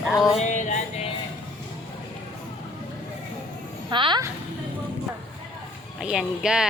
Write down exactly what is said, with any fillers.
Oh. Ha? Ayan guys.